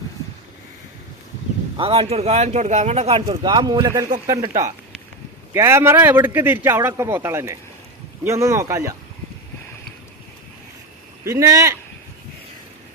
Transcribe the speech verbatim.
ആ കാണിച്ചു കൊടുക്കുക കാണിച്ചു കൊടുക്കുക അങ്ങനെ കാണിച്ചു കൊടുക്കുക. ആ മൂലക്കൽക്കൊക്കെ ഉണ്ട് കേട്ടോ. ക്യാമറ എവിടേക്ക് തിരിച്ചു അവിടെയൊക്കെ പോത്തള തന്നെ, ഇനി ഒന്നും നോക്കാനില്ല. പിന്നെ